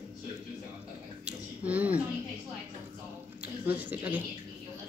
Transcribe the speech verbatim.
嗯，我吃这里。